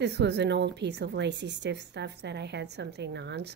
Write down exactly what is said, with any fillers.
This was an old piece of lacy stiff stuff that I had something on. So